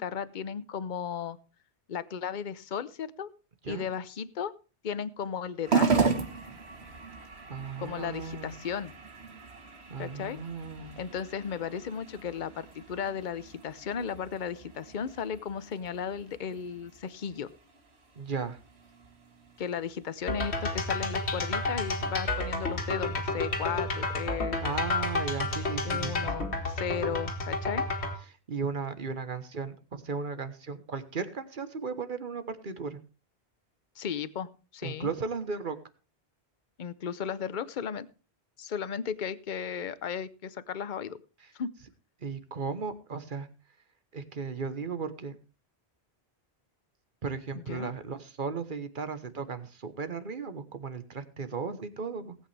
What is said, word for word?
guitarra tienen como la clave de sol, ¿cierto? ¿Ya? Y debajito tienen como el detalle, ah. como la digitación, ¿cachai? Ah. Entonces me parece mucho que en la partitura de la digitación, en la parte de la digitación sale como señalado el, el cejillo. Ya. Que la digitación es esto que salen las cuerditas y vas poniendo los dedos, no sé, cuatro, tres, ah, ya, sí, sí, uno, cero, ¿cachai? Y una, y una canción, o sea, una canción, cualquier canción se puede poner en una partitura. Sí, po, sí. Incluso las de rock. Incluso las de rock, solamente, solamente que hay que, hay que sacarlas a oído. ¿Y cómo? O sea, es que yo digo porque, por ejemplo, la- los solos de guitarra se tocan súper arriba, pues como en el traste dos y todo, pues.